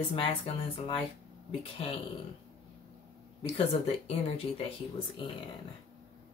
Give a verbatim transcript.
his masculine's life became because of the energy that he was in.